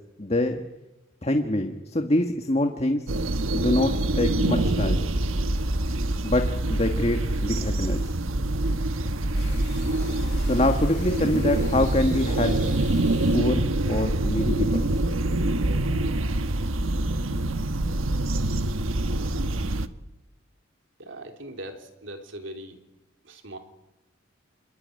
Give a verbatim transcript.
They thank me. So these small things do not take much time, but they create big happiness. So now could you please tell me that how can we help poor or needy people? Yeah, I think that's that's a very small